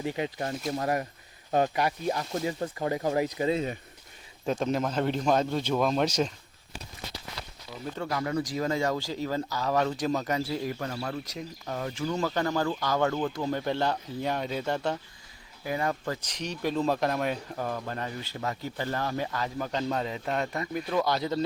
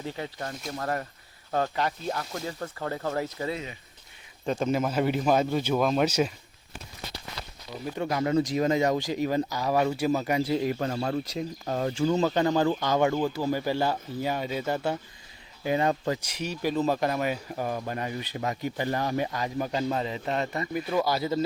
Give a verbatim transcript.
દેખાય જ, કારણ કે મારા કાકી આખો દિવસ બસ ખવડાઈ ખવડાઈ જ કરે છે. તો તમને મારા વિડીયોમાં આ બધું જોવા મળશે. મિત્રો ગામડાનું જીવન જ આવું છે. ઇવન આ વાળું જે મકાન છે એ પણ અમારું જ છે. જૂનું મકાન અમારું આ વાળું હતું. અમે પહેલાં અહીંયા રહેતા હતા, એના પછી પેલું મકાન અમે બનાવ્યું છે. બાકી પહેલાં અમે આ જ મકાનમાં રહેતા હતા. મિત્રો આજે તમને